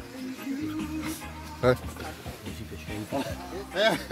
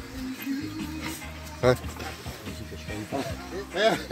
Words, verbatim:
Hä?